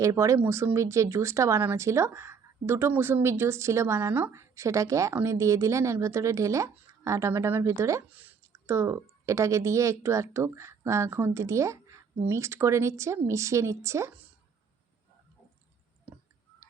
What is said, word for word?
এরপরে মুসুম্বির যে জুসটা বানানো ছিল, দুটো মুসুম্বির জুস ছিল বানানো, সেটাকে উনি দিয়ে দিলেন এর ভেতরে ঢেলে, টমেটোমের ভিতরে। তো এটাকে দিয়ে একটু একটু খুন্তি দিয়ে মিক্সড করে নিচ্ছে, মিশিয়ে নিচ্ছে।